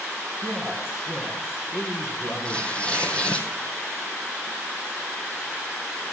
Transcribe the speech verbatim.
Yes, yes, it is rubbish.